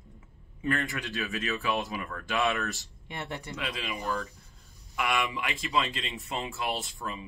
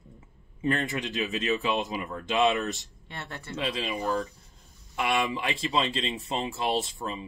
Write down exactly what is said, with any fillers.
Miriam tried to do a video call with one of our daughters. Yeah, that didn't That work. didn't work. Um, I keep on getting phone calls from